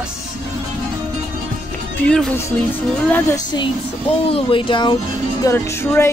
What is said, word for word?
Beautiful seats, leather seats all the way down. You got a tray.